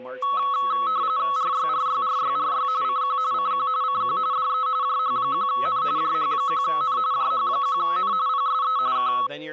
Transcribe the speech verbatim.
Merch box. You're going to get uh, six ounces of Shamrock Shake slime. Mm-hmm. Yep. Then you're going to get six ounces of Pot of Luck slime. Uh, then you're